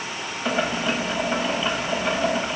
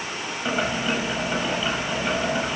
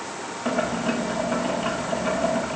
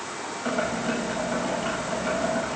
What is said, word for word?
(no speech)